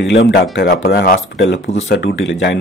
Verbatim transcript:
இளம் டாக்டர் அப்பதான் ஹாஸ்பிட்டல்ல புதுசா டியூட்டில ஜாயின்